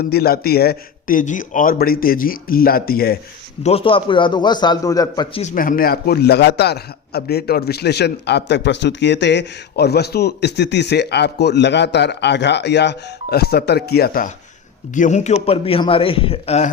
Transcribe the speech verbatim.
मंदी लाती है, तेजी और बड़ी तेजी लाती है। दोस्तों आपको याद होगा साल दो हज़ार पच्चीस में हमने आपको लगातार अपडेट और विश्लेषण आप तक प्रस्तुत किए थे और वस्तु स्थिति से आपको लगातार आगाह या सतर्क किया था। गेहूं के ऊपर भी हमारे